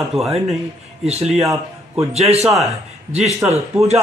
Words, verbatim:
तो है नहीं, इसलिए आपको जैसा है जिस तरह पूजा